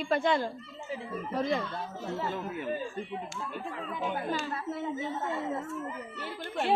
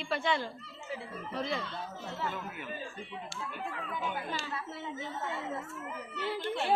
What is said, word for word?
ચાલો